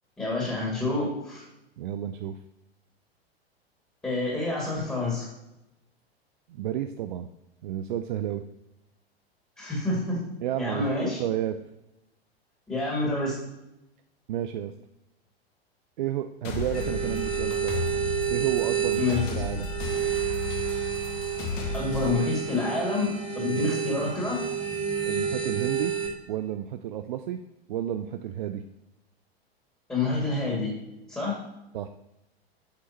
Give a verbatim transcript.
يا باشا هنشوف. يلا نشوف. آه، ايه عاصمة فرنسا؟ باريس طبعا. ده سؤال سهل أوي. يا يا عم عم عايزين ماشي. مستويات. يا عم طب اسم. ماشي يا اسطى. ايه هو هبدأ لك انا كمان بسؤال سهل. ايه هو اكبر محيط في ماشي. العالم؟ أكبر محيط في العالم؟ طب اديني اختيارات كده. المحيط الهندي ولا المحيط الأطلسي ولا المحيط الهادي؟ المحيط الهادي صح؟ صح.